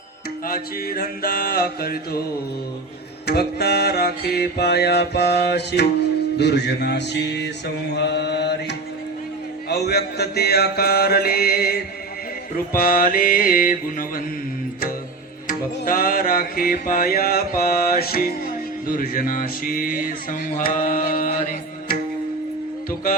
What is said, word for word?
आची धंदा करतो भक्ता राखे पायापाशी दुर्जनाशी संहारी अव्यक्त ते आकारले रूपाले गुणवंत भक्ता राखे पायापाशी दुर्जनाशी संहारी तुका